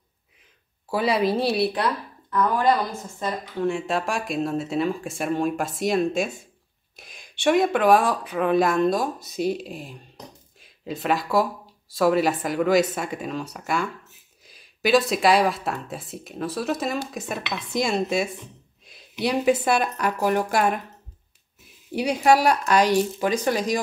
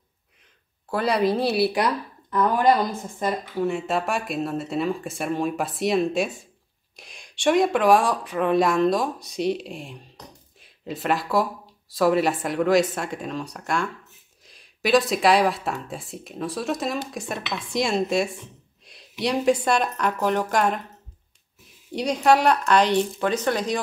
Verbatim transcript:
Cola vinílica. Ahora vamos a hacer una etapa que en donde tenemos que ser muy pacientes. Yo había probado rolando, ¿sí? eh, el frasco sobre la sal gruesa que tenemos acá, pero se cae bastante, así que nosotros tenemos que ser pacientes y empezar a colocar y dejarla ahí. Por eso les digo